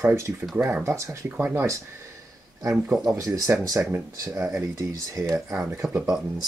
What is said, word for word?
probes do for ground. That's actually quite nice. And we've got obviously the seven segment uh, L E Ds here and a couple of buttons.